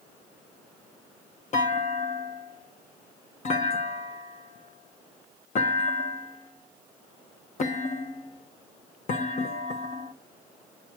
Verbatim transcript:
(no speech)